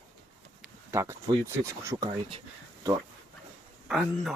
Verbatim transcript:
Так, твою цицьку шукають. Тор. А ну.